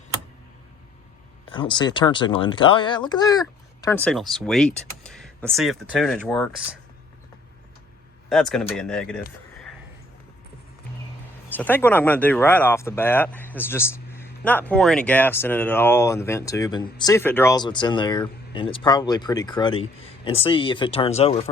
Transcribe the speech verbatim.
I don't see a turn signal indicator. Oh yeah, look at there. Turn signal, sweet. Let's see if the tunage works. That's gonna be a negative. So I think what I'm gonna do right off the bat is just not pour any gas in it at all in the vent tube and see if it draws what's in there, and it's probably pretty cruddy, and see if it turns over.